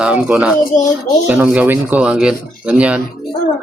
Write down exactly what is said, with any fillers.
Taon ko na ganun gawin ko, ang ganyan.